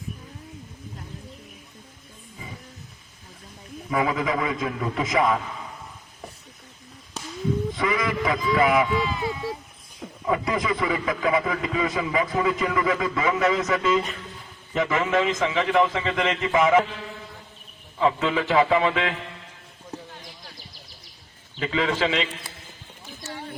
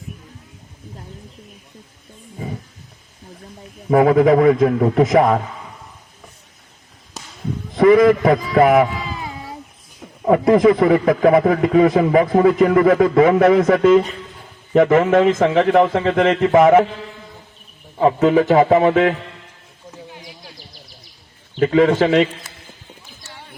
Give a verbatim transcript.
मोहम्मदचा पुढे चेंडू तुषार सुरेख फटका अतिशय सुरेख फटका मात्र डिक्लेरेशन बॉक्स मध्ये चेंडू जातो दोन धावांसाठी या दोन धावांनी संघाची धावसंख्या झाली ती बारा अब्दुल्लाच्या हातामध्ये डिक्लेरेशन एक